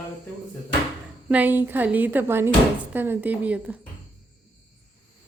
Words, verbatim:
नाही खाली इथं पाणी जास्त ना ते बी येतं.